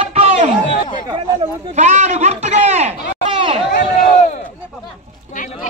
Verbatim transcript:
fan గుర్తుకే